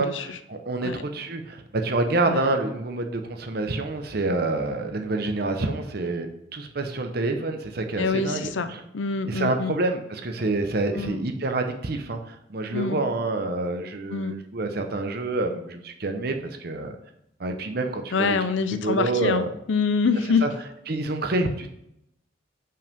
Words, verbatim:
ch on on est trop dessus. Bah, tu regardes, hein, le nouveau mode de consommation, c'est, heu, la nouvelle génération, c'est tout se passe sur le téléphone, c'est ça qui est Et assez oui, c'est dingue ça. Mmh, et c'est mmh un mh. problème parce que c'est c'est c'est Mmh. hyper addictif, hein. Moi, je le vois, Mmh. hein, heu, Mmh. je joue à certains jeux, heu, je me suis calmé parce que, heu, enfin et puis même quand tu vois des Ouais, on trucs est vite rigolos, embarqué, hein. heu Mmh. bah, c'est ça. Puis ils ont créé, tu